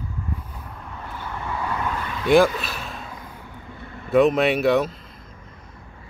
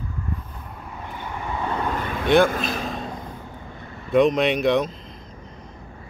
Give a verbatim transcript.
Yep. Go Mango.